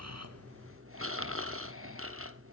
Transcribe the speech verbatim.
(no speech)